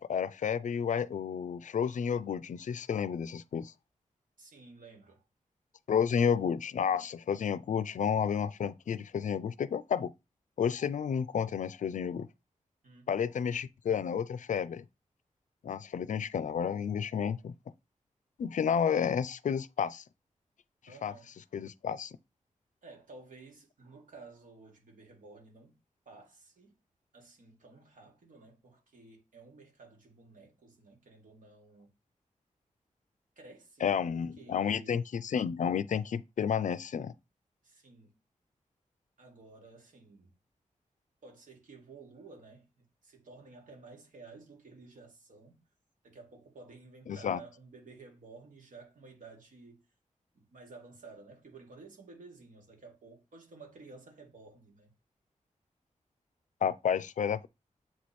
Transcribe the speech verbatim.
Era a febre e o, i- o frozen iogurte. Não sei se você lembra dessas coisas. Sim, lembro. Frozen iogurte. Nossa, frozen iogurte. Vamos abrir uma franquia de frozen iogurte. Depois acabou. Hoje você não encontra mais frozen iogurte. Paleta Uhum. mexicana, outra febre. Nossa, paleta mexicana. Agora o investimento. No final, é- essas coisas passam. De fato, Aham. essas coisas passam. É, talvez no caso de Bebê Reborn não passe assim tão rápido, né? Porque é um mercado de bonecos, né? Querendo ou não, cresce, É um, é um porque item que, sim, é um item que permanece, né? sim, agora assim, pode ser que evolua, né? Se tornem até mais reais do que eles já são. Daqui a pouco podem inventar Exato. um bebê reborn já com uma idade mais avançada, né? Porque por enquanto eles são bebezinhos, daqui a pouco pode ter uma criança reborn, né? Rapaz, isso vai dar.